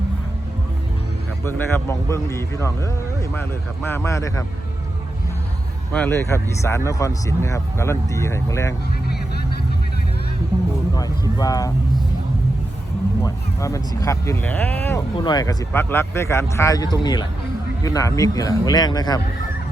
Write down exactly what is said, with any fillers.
ครับเบิ้งนะครับมองเบิ้งดีพี่น้องเอ้ยมาเลยครับมามาเลยครับมาเลยครับอีสานนครศรีนะครับการันตีให้แมลงผู้หน่อยคิดว่าห่วยว่ามันสิคักอยู่แล้วผู้หน่อยกับสิปักลักในการทายอยู่ตรงนี้แหละอยู่หนามิกนี่แหละแมลงนะครับ